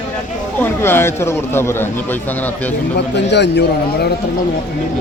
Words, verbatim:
എനിക്ക് വ്യാഴാഴ്ച കൊടുത്താൽ പോരാ. ഇനി പൈസ അങ്ങനെ അത്യാവശ്യം